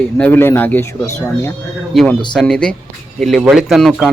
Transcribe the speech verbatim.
ನವಿಲೆ ನಾಗೇಶ್ವರ ಸ್ವಾಮಿಯ ಈ ಒಂದು ಸನ್ನಿಧಿ. ಇಲ್ಲಿ ಒಳಿತನ್ನು ಕಾಣ